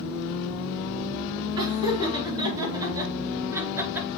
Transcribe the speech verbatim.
(no speech)